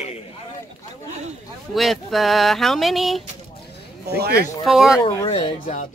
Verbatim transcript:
With uh, how many? Four. Four. Four rigs out there.